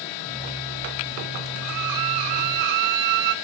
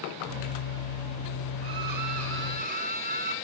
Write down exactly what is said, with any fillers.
(no speech)